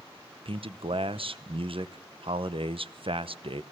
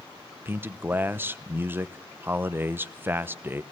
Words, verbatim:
Painted glass, music, holidays, fast day.